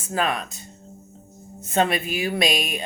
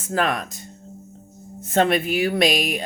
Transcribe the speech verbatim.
It's not. Some of you may